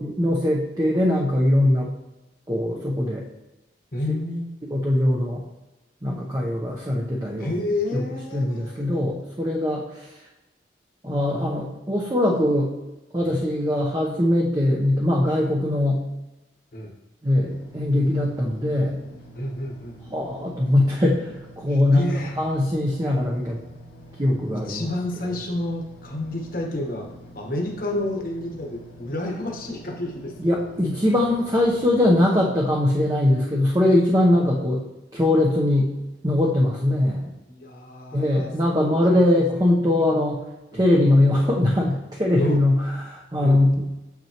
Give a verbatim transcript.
の設定でなんかいろんなこうそこでうん。仕事上のなんか会話がされてたようへに記憶してるんですけえ。ど、それがあ、あのおそらく私が初めて見た、まあ、外国の、うん。えー演劇だったので、うんうんうん。はあと思ってこうなんかえ感心しながら見た記憶があります。一番最初の感激体験がアメリカの演劇なんで羨ましい限りですいや、ね。一番最初ではなかったかもしれないんですけど、それが一番なんかこう強烈に残ってますね。いやー、ええ、なんかまるで本当あのテレビのようなテレビのあの